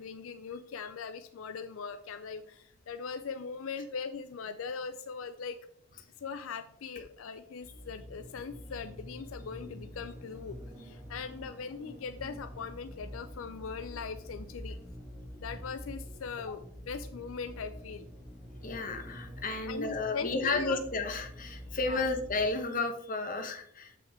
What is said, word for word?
bringing new camera, which model more camera you. That was a moment where his mother also was like so happy. Uh, his uh, son's uh, dreams are going to become true, and uh, when he get this appointment letter from World Life Century, that was his uh, best moment, I feel. Yeah, and And his uh, friend we have this uh, yeah, famous dialogue of uh,